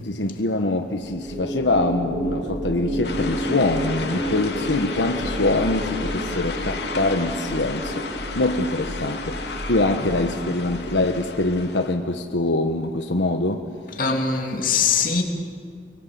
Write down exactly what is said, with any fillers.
Si sentivano, si, si faceva una sorta di ricerca di suono, un'introduzione di quanti suoni si potessero captare nel silenzio, molto interessante. Tu anche l'hai, speriment- l'hai sperimentata in questo, in questo modo? Um, sì,